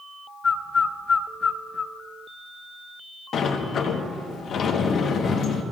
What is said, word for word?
(no speech)